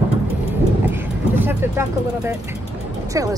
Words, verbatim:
I just have to duck a little bit. Trailer's